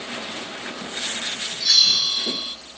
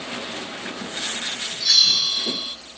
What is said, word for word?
(no speech)